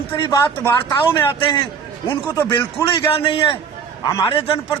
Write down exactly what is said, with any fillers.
दूसरी बात, वार्ताओं में आते हैं, उनको तो बिल्कुल ही ज्ञान नहीं है। हमारे जनप्रतिनिधि